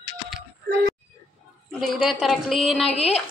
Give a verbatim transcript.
ನೋಡಿ ಇದೇ ಥರ ಕ್ಲೀನಾಗಿ